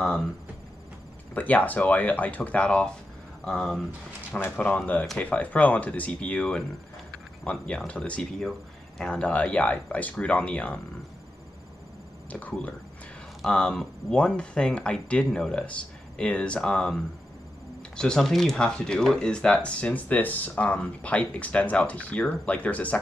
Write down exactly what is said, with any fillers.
Um, but yeah, so I, I took that off um, when I put on the K five Pro onto the C P U and on, yeah, onto the C P U, and uh, yeah, I, I screwed on the um, the cooler. Um, one thing I did notice is um, so something you have to do is that since this um, pipe extends out to here, like there's a second